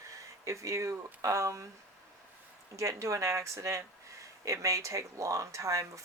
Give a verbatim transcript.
If you um, get into an accident, it may take a long time